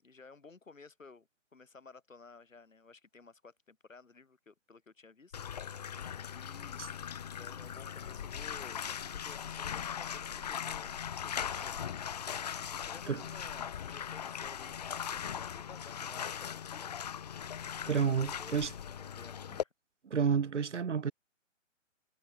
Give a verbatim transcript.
E já é um bom começo pra eu começar a maratonar já, né? Eu acho que tem umas quatro temporadas ali, pelo que eu, pelo que eu tinha visto. Então é um bom começo. Pronto, pois, pronto, pois tá bom.